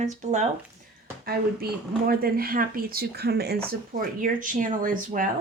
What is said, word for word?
below. I would be more than happy to come and support your channel as well.